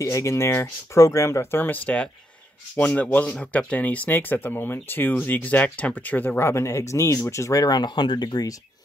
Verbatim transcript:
the egg in there, programmed our thermostat, one that wasn't hooked up to any snakes at the moment, to the exact temperature that robin eggs need, which is right around one hundred degrees.